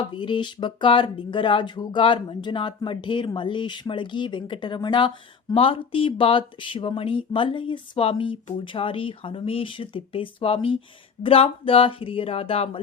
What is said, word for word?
ವೀರೇಶ್ ಬಕ್ಕಾರ್, ಲಿಂಗರಾಜ್ ಹೂಗಾರ್, ಮಂಜುನಾಥ್ ಮಡ್ಡೇರ್, ಮಲ್ಲೇಶ್ ಮಳಗಿ, ವೆಂಕಟರಮಣ, ಮಾರುತಿ ಬಾತ್, ಶಿವಮಣಿ, ಮಲ್ಲಯ್ಯ ಸ್ವಾಮಿ, ಪೂಜಾರಿ, ಹನುಮೇಶ್, ತಿಪ್ಪೇಸ್ವಾಮಿ, ಗ್ರಾಮದ ಹಿರಿಯರಾದ